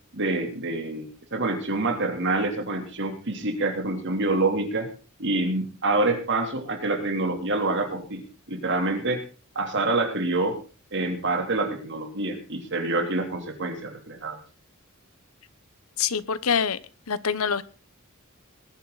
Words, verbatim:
de, de esa conexión maternal, esa conexión física, esa conexión biológica y abres paso a que la tecnología lo haga por ti. Literalmente, a Sara la crió en parte la tecnología y se vio aquí las consecuencias reflejadas. Sí, porque la tecnología